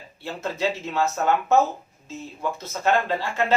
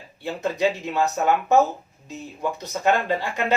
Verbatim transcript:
yang terjadi di masa lampau, di waktu sekarang dan akan datang.